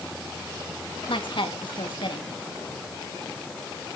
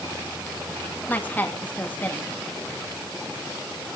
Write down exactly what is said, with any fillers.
My cat is so silly.